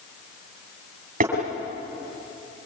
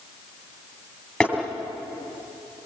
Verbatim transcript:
(no speech)